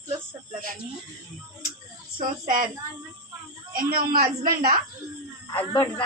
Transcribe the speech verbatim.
close அப்ல ராணி so sad எங்க உங்க ஹஸ்பண்டா ஹஸ்பண்ட்